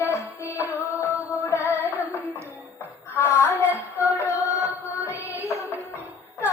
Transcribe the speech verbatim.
തിരുവുടലും ഹാലത്തൊഴു